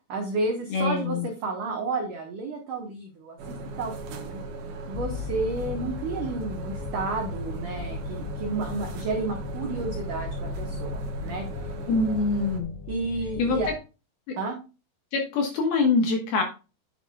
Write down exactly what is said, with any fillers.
Às vezes, só de É. você falar: "Olha, leia tal livro, assista tal filme", você não cria ali um um estado, né, que que uma uma gere uma curiosidade pra pessoa, né. Hum. E E e a você hã? você costuma indicar